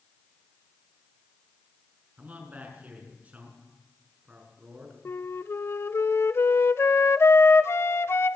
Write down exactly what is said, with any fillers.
Come on back here, Chunk Park Road.